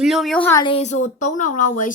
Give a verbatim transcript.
ဒီလိုမျိုးဟာလေးဆိုသုံးထောင်လောက်ပဲ